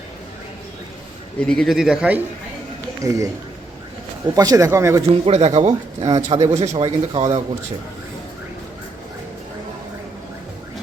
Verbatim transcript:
এদিকে যদি দেখাই, এই যে ও পাশে দেখো, আমি একবার জুম করে দেখাবো, ছাদে বসে সবাই কিন্তু খাওয়া দাওয়া করছে।